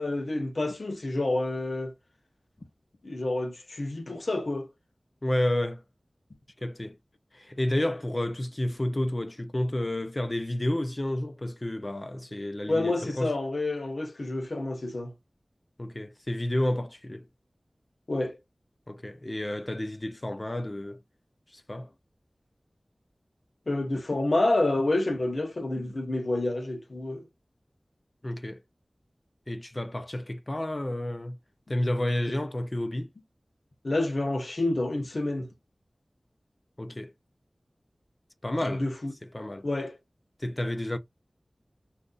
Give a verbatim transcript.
Heu, d une passion, c'est genre, heu, genre, tu tu vis pour ça, quoi. Ouais, ouais, ouais, j'ai capté. Et d'ailleurs, pour euh, tout ce qui est photo, toi, tu comptes euh, faire des vidéos aussi un jour parce que bah c'est la Ouais, ligne est moi, très c'est ça. proche. En vrai, en vrai, ce que je veux faire, moi, c'est ça. Ok, c'est vidéo en particulier. Ouais. Ok. Et euh, t'as des idées de format, de, je sais pas. Heu, de format, heu, ouais, j'aimerais bien faire des vidéos de mes voyages et tout, heu. Ok. Et tu vas partir quelque part là? euh T'aimes bien voyager en tant que hobby? Là, je vais en Chine dans une semaine. Ok, c'est pas Truc de mal. fou. C'est pas mal. Ouais. Peut-être t'avais déjà